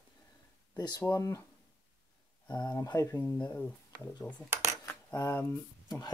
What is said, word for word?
this one, uh, and I'm hoping that, oh, that looks awful. Um, I'm